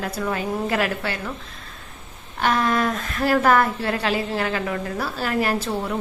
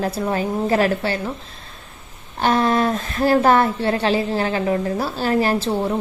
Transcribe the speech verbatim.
അച്ഛനോട് ഭയങ്കര അടുപ്പായിരുന്നു. അങ്ങനെ ദാ ഇവരെ കളിയൊക്കെ ഇങ്ങനെ കണ്ടുകൊണ്ടിരുന്നു. അങ്ങനെ ഞാൻ ചോറും